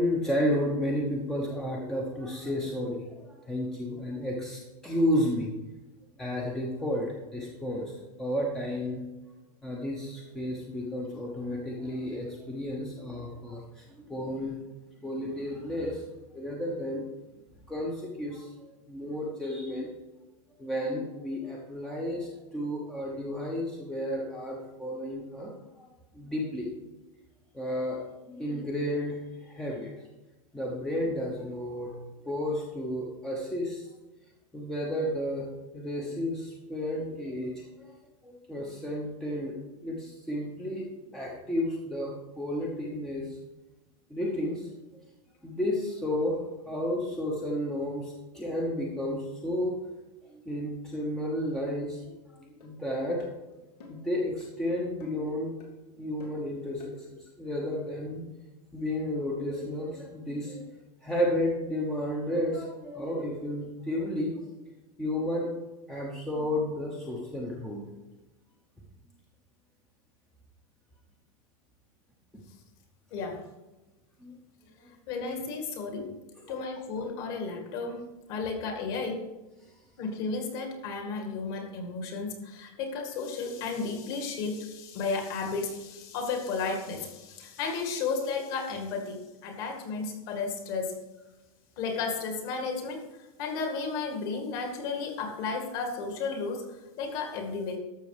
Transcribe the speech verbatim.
In childhood, many people are tough to say sorry, thank you, and excuse me as default response. Over time, uh, this phase becomes automatically experience of uh, pol- politeness rather than consequence, more judgment when we apply to a device where are following a deeply uh, ingrained habits. The brain does not pause to assess whether the recipient is a sentient. It simply activates the politeness routines. This shows how social norms can become so internalized that they extend beyond human intersections rather than being rotational. This habit demonstrates how effectively human absorb the social rule. Yeah. When I say sorry to my phone or a laptop or like a AI, it reveals that I am a human emotions, like a social and deeply shaped by a habits of a politeness. And it shows like a empathy, attachments or a stress, like a stress management and the way my brain naturally applies a social rules like a everywhere.